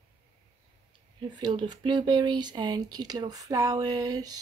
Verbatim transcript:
A field of blueberries and cute little flowers.